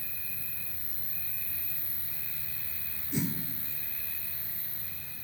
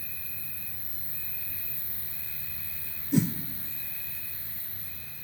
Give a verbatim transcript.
(no speech)